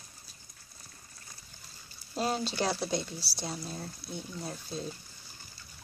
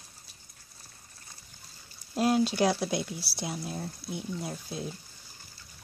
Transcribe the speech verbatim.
And you got the babies down there eating their food.